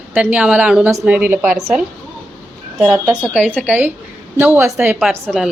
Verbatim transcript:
त्यांनी आम्हाला आणूनच नाही दिलं पार्सल. तर आता सकाळी सकाळी नऊ वाजता हे पार्सल आलं.